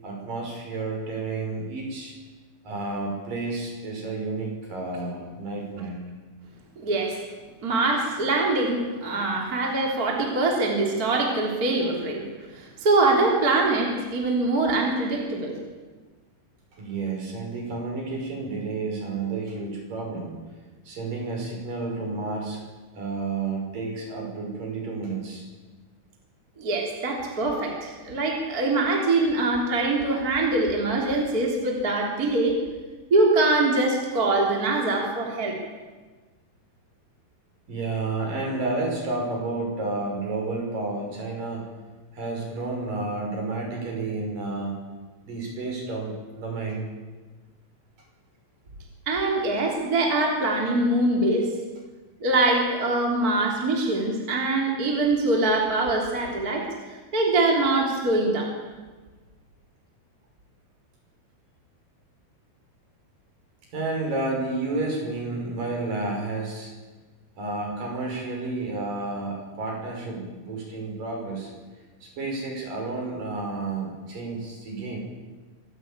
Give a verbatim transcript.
atmosphere, terrain. Each uh, place is a unique uh, nightmare. Yes, Mars landing uh, had a forty percent historical failure rate. So other planets even more unpredictable. Yes, and the communication delay is another huge problem. Sending a signal to Mars uh, takes up to twenty-two minutes. Yes, that's perfect. Like imagine uh, trying to handle emergencies with that delay. You can't just call the NASA for help. Yeah, and uh, let's talk about uh, global power. China has grown uh, dramatically in uh, the space dom- domain. And yes, they are planning moon base like uh, Mars missions and even solar power satellites. Like they are not slowing down. And uh, the U S, meanwhile, uh, has uh, commercially uh, partnership boosting progress. SpaceX alone uh, changed the game.